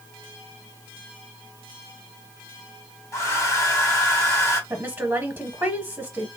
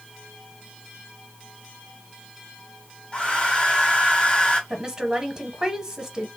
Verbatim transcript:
But Mister Luddington quite insisted